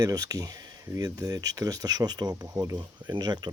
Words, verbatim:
Від чотириста шостого походу інжектор.